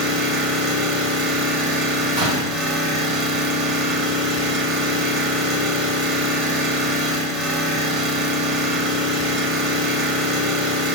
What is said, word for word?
(no speech)